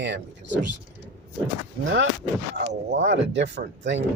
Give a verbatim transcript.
Because there's not a lot of different things